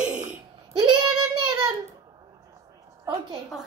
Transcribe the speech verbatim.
Leden, leden. Oké. Okay.